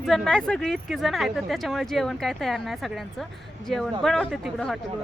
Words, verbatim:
जण नाही, सगळी इतकी जण आहेत तर त्याच्यामुळे जेवण काय तयार नाही सगळ्यांचं. जेवण बनवते तिकडं हॉटेलवर.